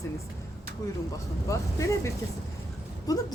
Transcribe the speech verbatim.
Buyurun bakın bak. Böyle bir kesim. Bunu